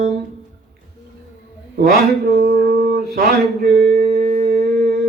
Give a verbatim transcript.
Waheguru Sahib ji.